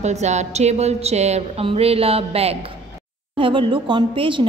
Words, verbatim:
Examples are table, chair, umbrella, bag. Have a look on page